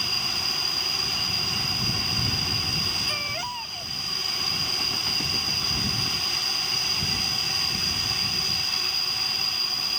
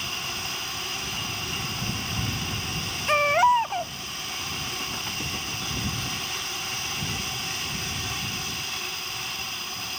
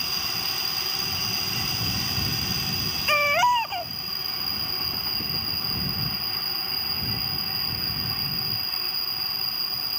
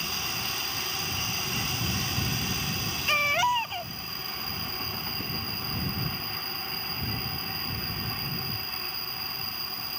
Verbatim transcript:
(no speech)